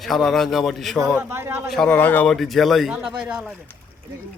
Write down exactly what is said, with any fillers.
সারা রাঙ্গামাটি শহর, সারা রাঙ্গামাটি জেলাই